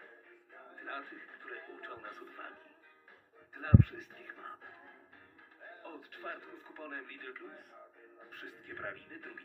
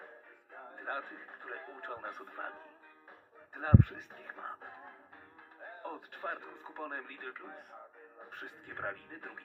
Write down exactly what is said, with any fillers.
Dla tych, które uczą nas odwagi. Dla wszystkich mam. Od czwartku z kuponem Lidl Plus. Wszystkie praliny drugi